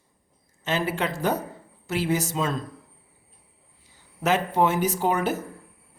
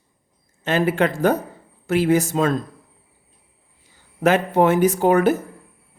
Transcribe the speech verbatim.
and cut the previous one. That point is called